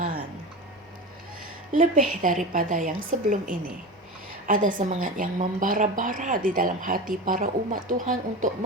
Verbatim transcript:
Lebih daripada yang sebelum ini, ada semangat yang membara-bara di dalam hati para umat Tuhan untuk